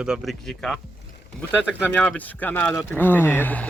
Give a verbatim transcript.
do Brygdzika. Buteczek nam miała być szukana, ale oczywiście nie jest.